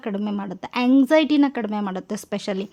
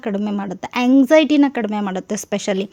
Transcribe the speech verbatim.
ಕಡಿಮೆ ಮಾಡುತ್ತೆ, ಆ್ಯಂಗ್ಸೈಟಿನ ಕಡಿಮೆ ಮಾಡುತ್ತೆ ಸ್ಪೆಷಲಿ.